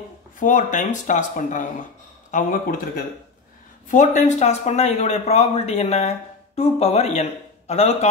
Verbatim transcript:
Four times toss பண்ணுறாங்கம்மா அவங்க கொடுத்துருக்குது. Four times toss பண்ணால் இதோடைய ப்ராபபிலிட்டி என்ன? டூ பவர் என், அதாவது